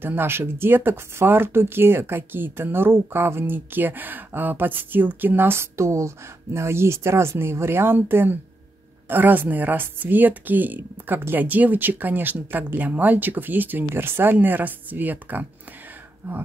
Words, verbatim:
наших деток, фартуки какие-то, нарукавники, подстилки на стол. Есть разные варианты, разные расцветки, как для девочек, конечно, так и для мальчиков. Есть универсальная расцветка.